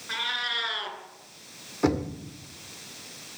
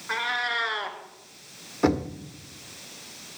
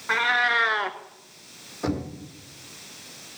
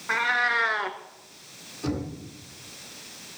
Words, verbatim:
(no speech)